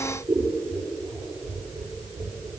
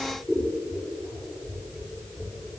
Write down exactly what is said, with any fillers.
(no speech)